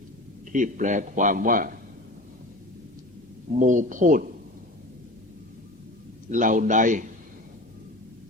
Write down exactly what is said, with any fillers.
ที่แปลความว่าหมู่พูดเหล่าใด